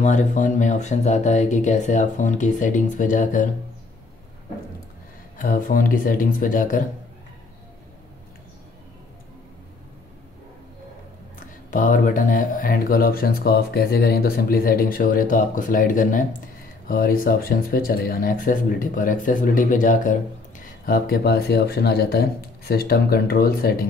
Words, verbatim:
हमारे फ़ोन में ऑप्शन आता है कि कैसे आप फ़ोन की सेटिंग्स पे जाकर फ़ोन की सेटिंग्स पे जाकर power button and call options को ऑफ कैसे करें। तो सिंपली सेटिंग शो हो रही है तो आपको स्लाइड करना है और इस ऑप्शंस पे चले जाना है एक्सेसिबिलिटी पर। एक्सेसिबिलिटी पे जाकर आपके पास ये ऑप्शन आ जाता है सिस्टम कंट्रोल सेटिंग।